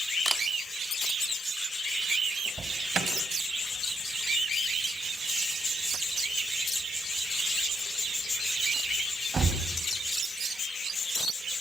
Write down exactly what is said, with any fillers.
(no speech)